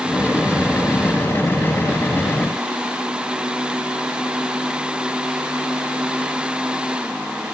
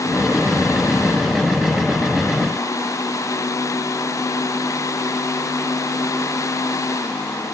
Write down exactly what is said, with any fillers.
(no speech)